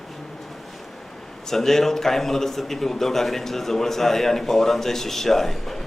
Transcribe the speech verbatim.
संजय राऊत कायम म्हणत असतात की मी उद्धव ठाकरेंच्या जवळचा आहे आणि पवारांचा शिष्य आहे.